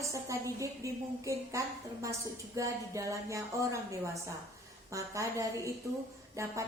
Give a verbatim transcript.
Peserta didik dimungkinkan termasuk juga di dalamnya orang dewasa. Maka dari itu dapat